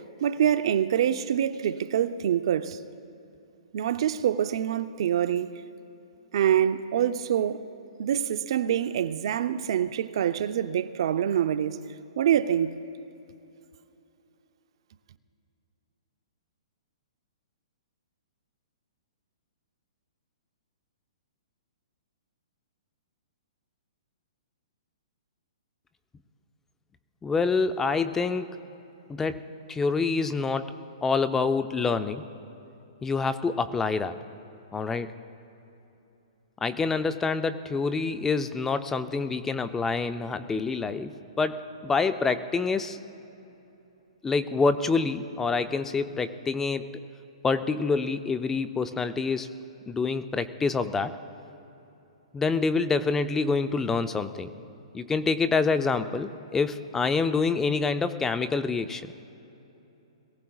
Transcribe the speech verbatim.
But we are encouraged to be a critical thinkers, not just focusing on theory. And also, this system being exam centric culture is a big problem nowadays. What do you think? Well, I think that theory is not all about learning. You have to apply that. All right. I can understand that theory is not something we can apply in our daily life, but by practicing is like virtually, or I can say practicing it particularly, every personality is doing practice of that, then they will definitely going to learn something. You can take it as an example. If I am doing any kind of chemical reaction,